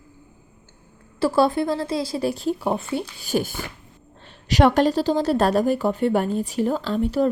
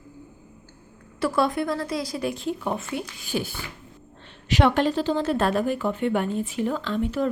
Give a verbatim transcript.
তো কফি বানাতে এসে দেখি কফি শেষ। সকালে তো তোমাদের দাদাভাই কফি বানিয়েছিল, আমি তো আর